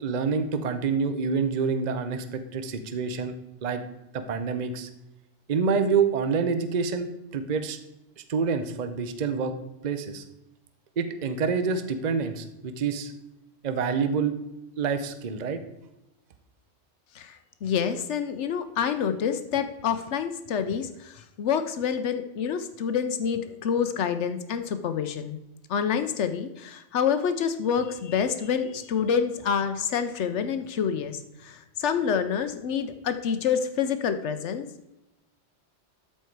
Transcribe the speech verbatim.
learning to continue even during the unexpected situation like the pandemics. In my view, online education prepares students for digital workplaces. It encourages dependence, which is a valuable life skill, right? Yes, and you know, I noticed that offline studies works well when you know students need close guidance and supervision. Online study, however, just works best when students are self driven and curious. Some learners need a teacher's physical presence,